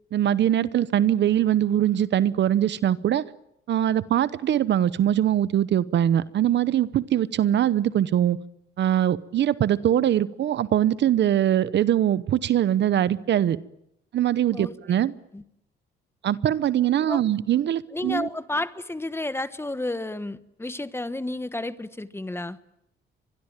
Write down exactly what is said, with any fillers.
இந்த மதிய நேரத்துல தண்ணி வெயில் வந்து உறிஞ்சு தண்ணி குறைஞ்சிச்சுனா கூட, அ அத பார்த்துக்கிட்டே இருப்பாங்க. சும்மா சும்மா ஊத்தி ஊத்தி வைப்பாங்க. அந்த மாதிரி ஊத்தி வச்சோம்னா, அது வந்து கொஞ்சம் அ ஈரப்பதத்தோட இருக்கும். அப்ப வந்துட்டு இந்த எதுவும் பூச்சிகள் வந்து அத அரிக்காது. அந்த மாதிரி ஊத்தி ஓ! வைப்பாங்க. சரி. ம். அப்புறம் பார்த்தீங்கன்னா, இப்போ எங்களுக்கு நீங்க உங்க பாட்டி செஞ்சதுல ஏதாச்சும் ஒரு விஷயத்த வந்து நீங்க கடைபிடிச்சிருக்கீங்களா?